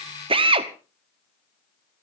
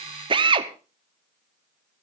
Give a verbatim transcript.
(no speech)